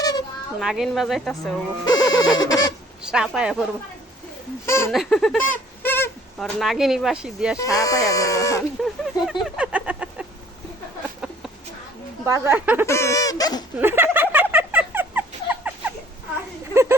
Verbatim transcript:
নাগিন বাজাইতেছে ও সাপায়া পড়বো ওর নাগিনী বাসি দিয়া সাপায়া পড়বো বাজার